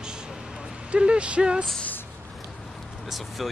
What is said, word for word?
Delicious. This will fill